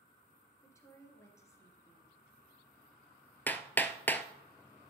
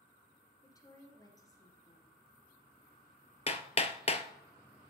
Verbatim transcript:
Victoria went to sleep again.